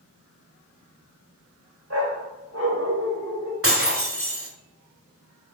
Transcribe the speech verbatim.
(no speech)